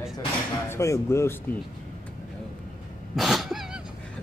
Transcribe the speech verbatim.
That's why your gloves stink.